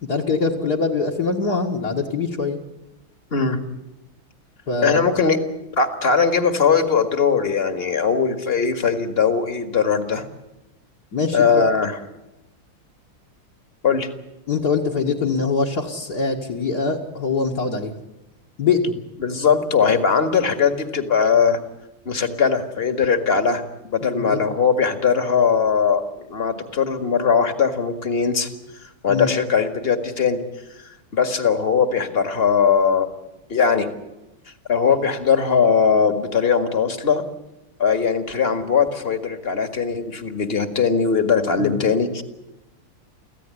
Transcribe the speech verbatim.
انت عارف كده كده في الكليه بقى بيبقى في مجموعه، العدد كبير شويه. امم ف احنا ممكن ن... تع- تعالى نجيبها فوائد واضرار. يعني اول في ايه فايدة ده وايه الضرر ده؟ ماشي كويس. آه قول لي. انت قلت فايدته ان هو شخص قاعد في بيئه هو متعود عليها، بيئته. بالظبط، وهيبقى عنده الحاجات دي بتبقى مسجلة فيقدر يرجع لها، بدل ما لو هو بيحضرها مع الدكتور مرة واحدة فممكن ينسى ما يقدرش مم. يرجع للفيديوهات دي تاني. بس لو هو بيحضرها، يعني لو هو بيحضرها بطريقة متواصلة، آه، يعني بطريقة عن بعد، فيقدر يرجع لها تاني ويشوف الفيديوهات تاني ويقدر يتعلم مم. تاني.